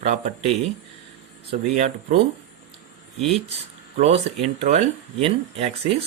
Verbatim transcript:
property. So we have to prove each closed interval in X is